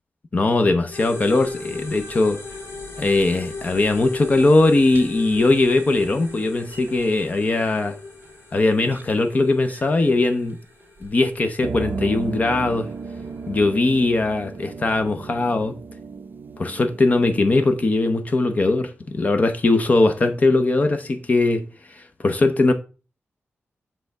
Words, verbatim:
No, demasiado calor. eh, De hecho, eh, había mucho calor y, y yo llevé polerón, pues yo pensé que había, había menos calor que lo que pensaba y habían días que decían cuarenta y un grados, llovía, estaba mojado. Por suerte no me quemé porque llevé mucho bloqueador. La verdad es que yo uso bastante bloqueador, así que por suerte no.